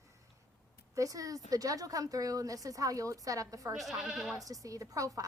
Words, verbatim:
This is, the judge will come through, and this is how you'll set up the first time he wants to see the profile.